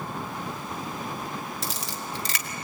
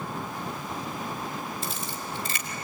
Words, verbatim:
(no speech)